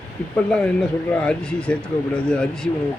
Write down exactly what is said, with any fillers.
இப்போல்லாம் என்ன சொல்கிறா, அரிசி சேர்த்துக்கக்கூடாது, அரிசி உணவு